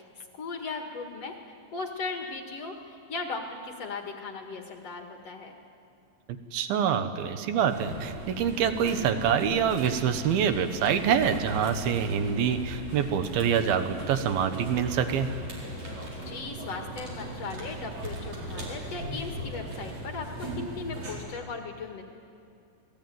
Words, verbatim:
School या group में poster, video या डॉक्टर की सलाह दिखाना भी असरदार होता है। अच्छा, तो ऐसी बात है। लेकिन क्या कोई सरकारी या विश्वसनीय वेबसाइट है जहाँ से हिंदी में पोस्टर या जागरूकता सामग्री मिल सके? जी, स्वास्थ्य मंत्रालय, डब्ल्यू एच ओ भारत या एम्स की वेबसाइट पर आपको हिंदी में पोस्टर और वीडियो मिल